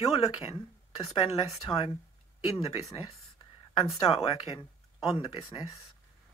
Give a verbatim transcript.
you're looking to spend less time in the business and start working on the business,